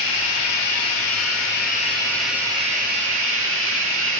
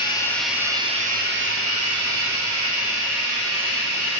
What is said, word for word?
(no speech)